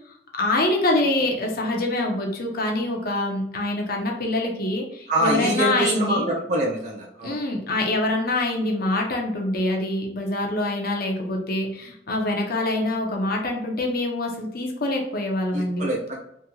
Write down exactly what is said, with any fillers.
ఆయనకది సహజమే అవ్వచ్చు. కానీ ఒక ఆయన కన్న పిల్లలకి ఆ! ఈ ఎవరైనా జనరేషన్‌లో ఆయన్ని మనం తట్టుకోలేం నిజంగా. అవును. హ్మ్. ఆహ్, ఎవరన్నా ఆయన్ని మాట అంటుంటే అది బజార్‌లో అయినా లేకపోతే ఆహ్, వెనకాలైనా ఒక మాట అంటుంటే మేము అసలు తీసుకోలేకపోయేవాళ్ళమండి. తీసుకోలేదు.